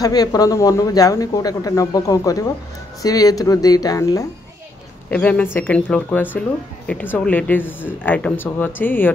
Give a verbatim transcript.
तथापि एपर्यंत मन को जाऊनी कौटा कौटा नब कौन कर सी भी ए दुईटा आनला। एवं आम सेकेंड फ्लोर को आसिलु। ये सब लेडीज आइटम सब अच्छी।